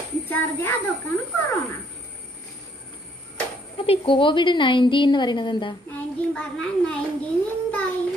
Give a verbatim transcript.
Charge അതൊക്കെയാണ് corona. അപ്പൊ ഈ കോവിഡ് നയൻറ്റീൻ എന്ന് പറയുന്നത് എന്താ? നയൻറ്റീൻ പറഞ്ഞാൽ നയൻറ്റീൻ ഉണ്ടായി